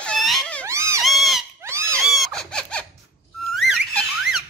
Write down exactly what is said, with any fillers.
(no speech)